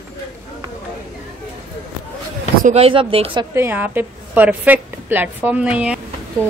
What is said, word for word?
so guys आप देख सकते हैं यहाँ पे परफेक्ट प्लेटफॉर्म नहीं है, तो